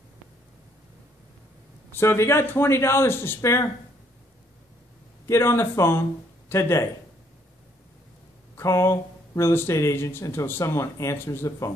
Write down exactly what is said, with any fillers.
So if you got twenty dollars to spare, get on the phone today. Call real estate agents until someone answers the phone.